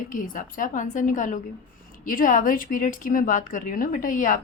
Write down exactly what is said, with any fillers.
के हिसाब से आप आंसर निकालोगे। ये जो एवरेज पीरियड्स की मैं बात कर रही हूँ ना बेटा, ये आप